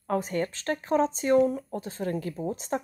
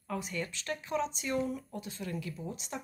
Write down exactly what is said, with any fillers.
als Herbstdekoration oder für einen Geburtstag